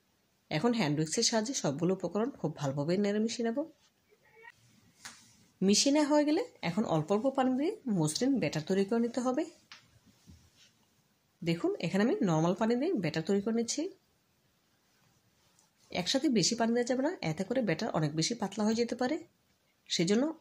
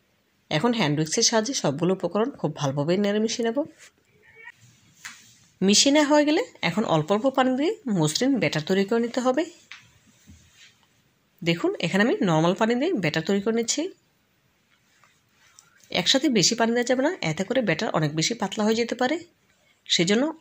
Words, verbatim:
এখন হ্যান্ড উইক্সের সাহায্যে সবগুলো উপকরণ খুব ভালোভাবে নেড়ে মিশিয়ে নেব। মিশিয়ে নেওয়া হয়ে গেলে এখন অল্প অল্প পানি দিয়ে মসৃণ ব্যাটার তৈরি করে নিতে হবে। দেখুন এখানে আমি নর্মাল পানি দিয়ে ব্যাটার তৈরি করে নিচ্ছি। একসাথে বেশি পানি দেওয়া যাবে না, এতে করে ব্যাটার অনেক বেশি পাতলা হয়ে যেতে পারে। সেজন্য